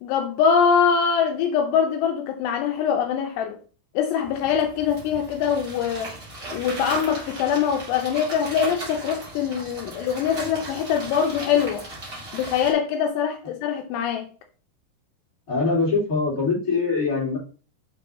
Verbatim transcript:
جبار دي جبار دي برضو كانت معانيها حلوه واغانيها حلوه. اسرح بخيالك كده فيها كده و... وتعمق في كلامها وفي اغانيها كده، هتلاقي نفسك رحت الاغنيه كده في حتت برضو حلوه، بخيالك كده سرحت سرحت معاك. انا بشوفها. طب انت يعني